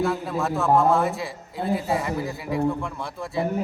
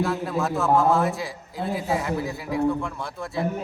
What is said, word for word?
મહત્વ આપવામાં આવે છે એવી રીતે હેપીનેસ ઇન્ડેક્સનું પણ મહત્વ છે.